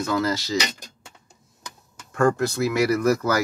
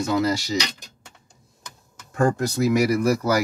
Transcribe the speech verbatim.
on that shit. Purposely made it look like